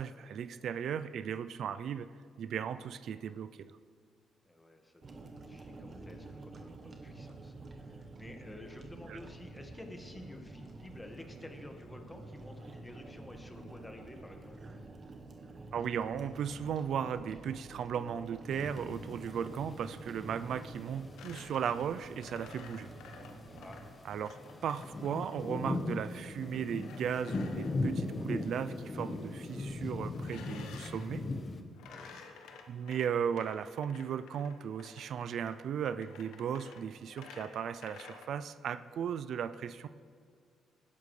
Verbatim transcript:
vers l'extérieur et l'éruption arrive, libérant tout ce qui était bloqué là. Eh ouais, ça doit être gigantesque comme, comme puissance. Mais euh, je me demandais aussi, est-ce qu'il y a des signes visibles à l'extérieur du volcan qui montrent qu'une éruption est sur le point d'arriver, par exemple? Ah oui, on on peut souvent voir des petits tremblements de terre autour du volcan parce que le magma qui monte pousse sur la roche et ça la fait bouger. Ah, Alors parfois, on remarque de la fumée, des gaz ou des petites coulées de lave qui forment de fissures près du sommet. Mais euh, voilà, la forme du volcan peut aussi changer un peu avec des bosses ou des fissures qui apparaissent à la surface à cause de la pression